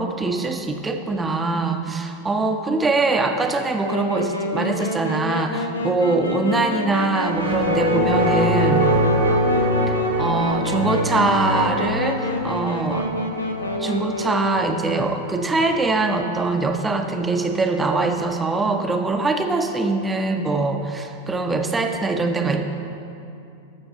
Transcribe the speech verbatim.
방법도 있을 수 있겠구나. 어 근데 아까 전에 뭐 그런 거 있었 말했었잖아. 뭐 온라인이나 뭐 그런 데 보면은 어 중고차를 어 중고차 이제 어 그 차에 대한 어떤 역사 같은 게 제대로 나와 있어서 그런 걸 확인할 수 있는 뭐 그런 웹사이트나 이런 데가 있